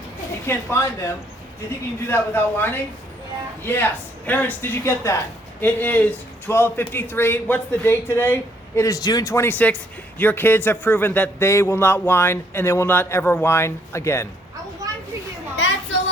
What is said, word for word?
You can't find them. Do you think you can do that without whining? Yeah. Yes. Parents, did you get that? It is twelve fifty-three. What's the date today? It is June twenty-sixth. Your kids have proven that they will not whine and they will not ever whine again. I will whine for you, Mom. That's a